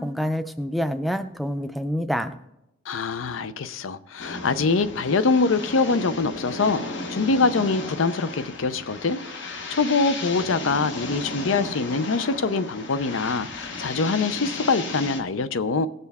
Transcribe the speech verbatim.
공간을 준비하면 도움이 됩니다. 아, 알겠어. 아직 반려동물을 키워본 적은 없어서 준비 과정이 부담스럽게 느껴지거든. 초보 보호자가 미리 준비할 수 있는 현실적인 방법이나 자주 하는 실수가 있다면 알려줘.